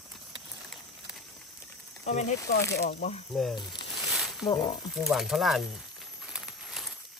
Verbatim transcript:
ก็เป็นเฮ็ดกอสิออกบ่แม่นบ่ออกผู้หวานพระลาน